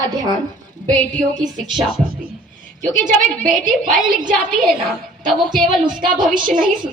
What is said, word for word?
ध्यान बेटियों की शिक्षा पर दी, क्योंकि जब एक बेटी पढ़ लिख जाती है ना, तब वो केवल उसका भविष्य नहीं